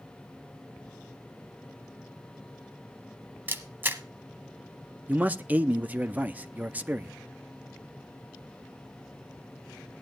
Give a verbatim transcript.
You must aid me with your advice, your experience.